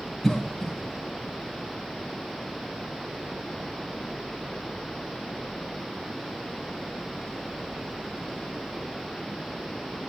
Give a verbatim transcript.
(no speech)